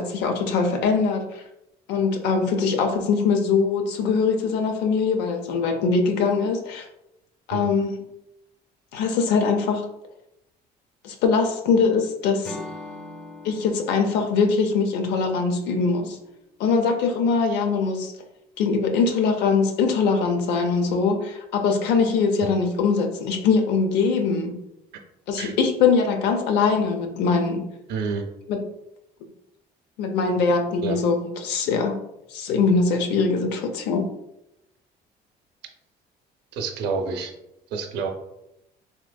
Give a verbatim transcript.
Hat sich auch total verändert und ähm, fühlt sich auch jetzt nicht mehr so zugehörig zu seiner Familie, weil er so einen weiten Weg gegangen ist. Ähm, es ist halt einfach, das Belastende ist, dass ich jetzt einfach wirklich mich in Toleranz üben muss. Und man sagt ja auch immer, ja, man muss gegenüber Intoleranz intolerant sein und so, aber das kann ich hier jetzt ja dann nicht umsetzen. Ich bin ja umgeben. Also ich, ich bin ja dann ganz alleine mit meinen, mhm. mit, mit meinen Werten. Ja. Also das ist, ja, das ist irgendwie eine sehr schwierige Situation. Das glaube ich. Das glaube ich.